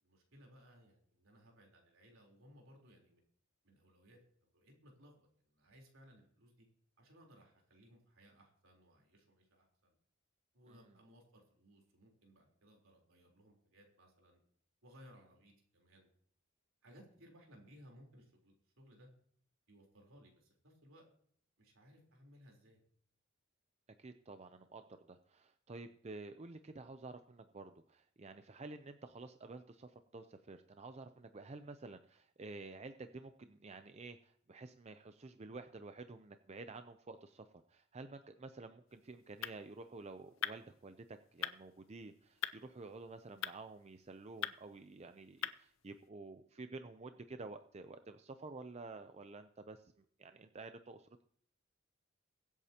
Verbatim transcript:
المشكلة بقى يعني إن أنا هابعد عن العيلة وهُم برضه يعني من من أولوياتي، فبقيت متلخبط، يعني أنا عايز فعلًا الفلوس دي عشان أقدر أخلّيهم في حياة أحسن وأعيّشهم عيشة أحسن، وأبقى إمم. موفّر فلوس وممكن بعد كده أقدر أغيّر لهم حاجات مثلًا وأغيّر عربيتي كمان، حاجات كتير باحلم بيها ممكن الشغل الشغل ده يوفّرها لي، بس في نفس الوقت مش عارف أعملها إزاي. أكيد طبعًا، أنا مقدّر ده. طيب قُل لي كده عاوز أعرف منّك برضه، يعني في حال إن أنت خلاص قبلت سفرك ده وسافرت، أنا عاوز أعرف منّك بقى هل مثلًا آآ عيلتك دي ممكن يعني إيه، بحيث ما يحسّوش بالوحدة لوحدهم إنّك بعيد عنهم في وقت السفر، هل منك مثلًا ممكن في إمكانية يروحوا لو والدك ووالدتك يعني موجودين، يروحوا يقعدوا مثلًا معاهم يسلّوهم أو يعني يبقوا في بينهم وِد كده وقت وقت السفر والّا والّا أنت بس م يعني أنت قاعد أنت وأسرتك؟